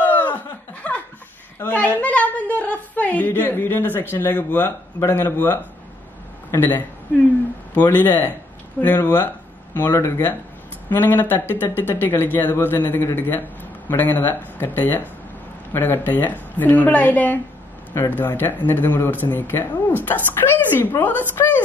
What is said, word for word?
വീഡിയോന്റെ സെക്ഷനിലേക്ക് പോവാ. ഇവിടെ ഇങ്ങനെ പോവാ, കണ്ടില്ലേ പൊളിയില്ലേ? ഇങ്ങനെ പോവാ, മുകളിലോട്ട് എടുക്കുക, ഇങ്ങനെ ഇങ്ങനെ തട്ടി തട്ടി തട്ടി കളിക്കുക. അതുപോലെ തന്നെ ഇത് ഇങ്ങോട്ട് എടുക്കുക, ഇവിടെ ഇങ്ങനെ കട്ട് ചെയ്യുക, ഇവിടെ കട്ട് ചെയ്യുക, എടുത്ത് മാറ്റുക, എന്നിട്ട് ഇതും കൂടി കുറച്ച് നീക്കുക.